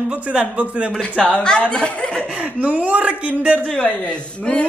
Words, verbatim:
Unbox ചെയ്ത് unbox ചെയ്ത് നമ്മള് ചാവും. കാരണം നൂറ് കിൻഡർ ജോയ് ആയി.